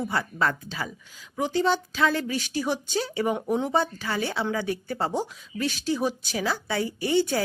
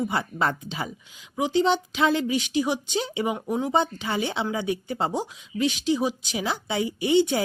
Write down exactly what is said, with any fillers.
অনুপাত ঢাল। প্রতিবাদ ঢালে বৃষ্টি হচ্ছে এবং অনুপাত ঢালে আমরা দেখতে পাবো বৃষ্টি হচ্ছে না, তাই এই জায়গায়